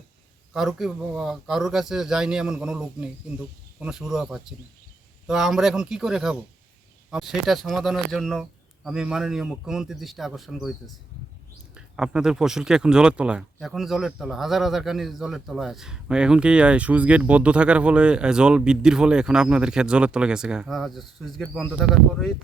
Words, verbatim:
কারো কি কারোর কাছে যায়নি এমন কোনো লোক নেই, কিন্তু কোনো সুরাহা পাচ্ছি না। তো আমরা এখন কি করে খাবো? সেটা সমাধানের জন্য আমি মাননীয় মুখ্যমন্ত্রীর দৃষ্টি আকর্ষণ করিতেছি। আপনাদের ফসল কি এখন জলের তলায়? এখন জলের তলা, হাজার হাজার কানি জলের তলায় আছে। এখন কি সুইচ গেট বন্ধ থাকার ফলে, জল বৃদ্ধির ফলে এখন আপনাদের ক্ষেত জলের তলায় গেছে? হ্যাঁ, সুইচ গেট বন্ধ থাকার পরেই